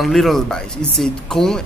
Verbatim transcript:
little advice. He said, come